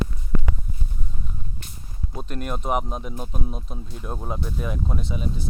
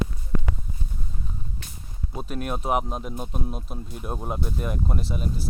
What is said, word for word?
প্রতিনিয়ত আপনাদের নতুন নতুন ভিডিওগুলো পেতে এক্ষুনি চ্যানেলটি